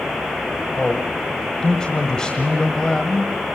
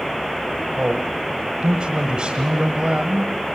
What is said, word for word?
Oh, don't you understand, Uncle Adam?